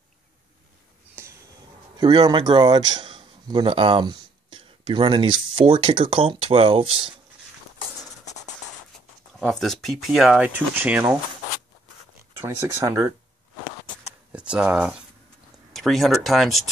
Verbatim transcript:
Here we are in my garage. I'm going to um, be running these four Kicker Comp twelves off this P P I two channel twenty-six hundred. It's uh, three hundred times